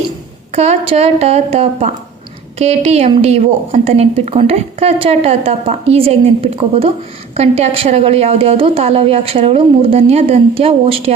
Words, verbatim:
ಕ ಚ ಟ ತ ಪ K T M D O ಅಂತ ನೆನ್ಪಿಟ್ಕೊಂಡ್ರೆ ಕ ಚ ಟ ತ ಪ ಈಸಿಯಾಗಿ ನೆನ್ಪಿಟ್ಕೋಬೋದು. ಕಂಠ್ಯಾಕ್ಷರಗಳು ಯಾವ್ದ್ಯಾವುದು? ತಾಲವ್ಯಾಕ್ಷರಗಳು, ಮೂರ್ಧನ್ಯ, ದಂತ್ಯ, ಓಷ್ಟ್ಯ